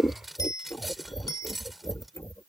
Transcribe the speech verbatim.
(no speech)